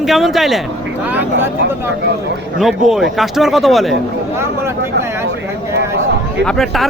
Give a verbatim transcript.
কেমন চাইলেন? নব্বই। কাস্টমার কত বলে? আপনার টার্গেট